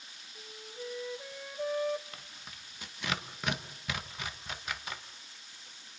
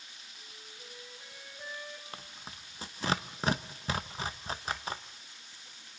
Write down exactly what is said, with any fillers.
(no speech)